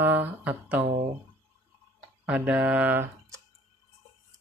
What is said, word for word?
atau ada